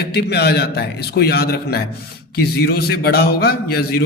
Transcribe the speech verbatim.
Active में आ जाता है। इसको याद रखना है कि जीरो से बड़ा होगा या जीरो